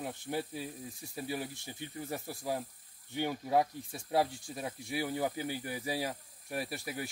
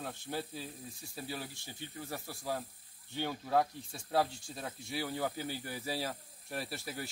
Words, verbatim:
na szmety, system biologiczny filtrów zastosowałem. Żyją tu raki, chcę sprawdzić, czy te raki żyją, nie łapiemy ich do jedzenia. Wczoraj też tego